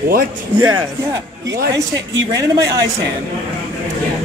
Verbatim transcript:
What? Yeah. Yeah. He, what? Ice, he ran into my ice hand.